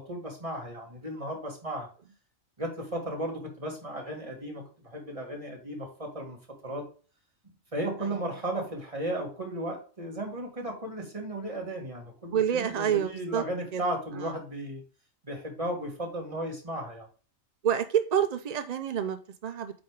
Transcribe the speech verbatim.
طول باسمعها يعني ليل نهار باسمعها. جات لي فترة برضه كنت باسمع أغاني قديمة، كنت باحب الأغاني القديمة في فترة من الفترات، فهي كل مرحلة في الحياة أو كل وقت زي ما بيقولوا كده كل سِن وليه أذان يعني، كل سِن وليه أيوه وليه بالضبط الأغاني كده، بتاعته اللي آه. الواحد بي بيحبها وبيفضّل إن هو يسمعها يعني. وأكيد برضه في أغاني لمّا بتسمعها بت